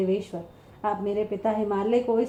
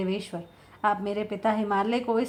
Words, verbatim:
देवेश्वर, आप मेरे पिता हिमालय को इस